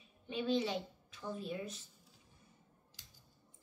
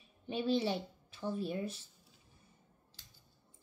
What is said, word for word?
maybe like twelve years.